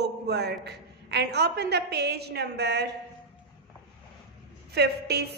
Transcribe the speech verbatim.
work and open the page number fifty-six.